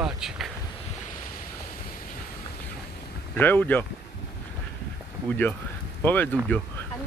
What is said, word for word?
Že Uďo? Uďo. Povedz Uďo.